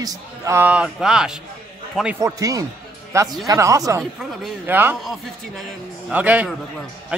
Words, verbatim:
Uh, gosh, twenty fourteen. That's yeah, kind of awesome. Probably. Yeah. Or fifteen. I don't okay. Better, but well.